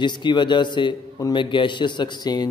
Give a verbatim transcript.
जिसकी वजह से उनमें गैसियस एक्सचेंज